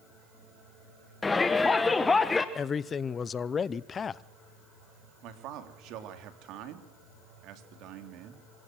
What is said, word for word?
Everything was already packed. My father, shall I have time? Asked the dying man.